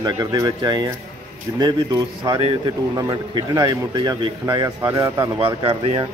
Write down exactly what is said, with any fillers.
नगर दे विच आए हैं, जिन्ने भी दोस्त सारे इत्थे टूरनामेंट खेडण आए मुंडे जां वेखण आए, सारे दा धन्नवाद करदे हैं।